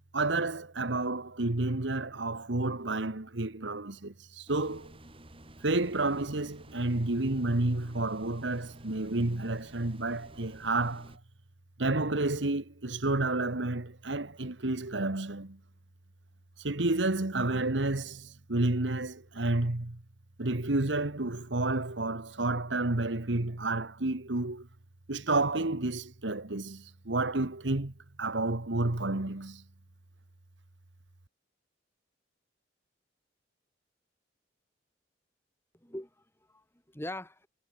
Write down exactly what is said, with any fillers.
others about the danger of vote buying fake promises. So, fake promises and giving money for voters may win election, but they harm democracy, slow development, and increase corruption. Citizens' awareness, willingness, and refusal to fall for short-term benefit are key to stopping this practice. What do you think about more politics? Yeah,